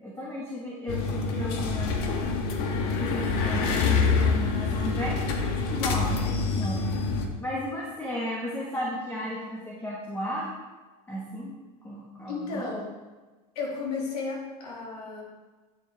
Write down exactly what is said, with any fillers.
Eu também tive, eu tive uma Mas e você? Você sabe que área que você quer atuar? Assim? Então, eu comecei a